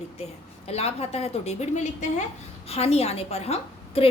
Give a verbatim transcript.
लिखते हैं। लाभ आता है तो डेबिट में लिखते हैं, हानि आने पर हम क्रेडिट